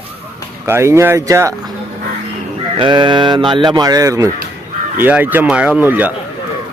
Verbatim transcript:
കഴിഞ്ഞ ആഴ്ച നല്ല മഴയായിരുന്നു. ഈ ആഴ്ച മഴ ഒന്നുമില്ല.